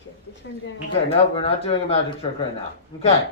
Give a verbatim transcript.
Okay, no, we're not doing a magic trick right now. Okay.